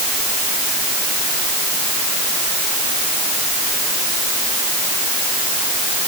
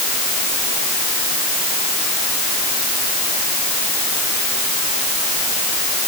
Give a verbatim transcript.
(no speech)